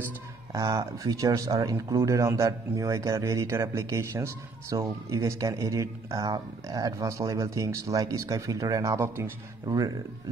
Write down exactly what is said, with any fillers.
uh, features are included on that M I U I Gallery Editor applications. So you guys can edit uh, advanced level things like sky filter and other things